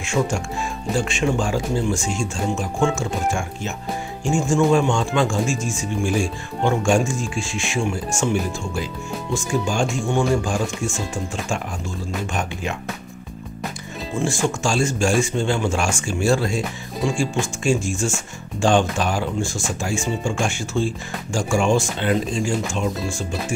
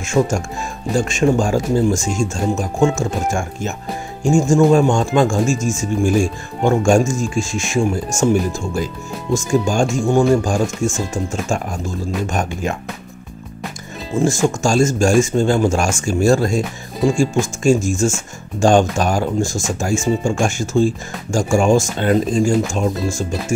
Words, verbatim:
वर्षों तक दक्षिण भारत में मसीही धर्म का खोलकर प्रचार किया। इन्हीं दिनों वह महात्मा गांधी जी से भी मिले और गांधी जी के शिष्यों में सम्मिलित हो गए। उसके बाद ही उन्होंने भारत की स्वतंत्रता आंदोलन में भाग लिया। उन्नीस सौ इकतालीस बयालीस में वह मद्रास के मेयर रहे। उनकी पुस्तकें जीसस द अवतार उन्नीस सौ सत्ताईस में प्रकाशित हुई, the cross and Indian thought उन्नीस सौ बत्तीस